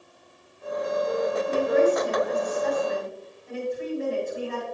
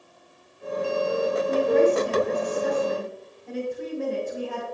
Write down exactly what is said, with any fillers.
We raced him as assessment, and in three minutes we had